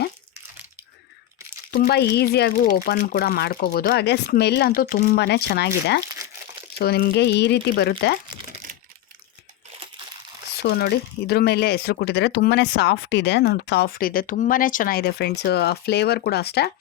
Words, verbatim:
ತುಂಬ ಈಸಿಯಾಗೂ ಓಪನ್ ಕೂಡ ಮಾಡ್ಕೋಬೋದು. ಹಾಗೆ ಸ್ಮೆಲ್ ಅಂತೂ ತುಂಬಾ ಚೆನ್ನಾಗಿದೆ. ಸೊ ನಿಮಗೆ ಈ ರೀತಿ ಬರುತ್ತೆ. ಸೊ ನೋಡಿ, ಇದ್ರ ಮೇಲೆ ಹೆಸರು ಕೊಟ್ಟಿದ್ದಾರೆ. ತುಂಬಾ ಸಾಫ್ಟ್ ಇದೆ ನೋಡಿ, ಸಾಫ್ಟ್ ಇದೆ, ತುಂಬಾ ಚೆನ್ನಾಗಿದೆ ಫ್ರೆಂಡ್ಸ್. ಫ್ಲೇವರ್ ಕೂಡ ಅಷ್ಟೇ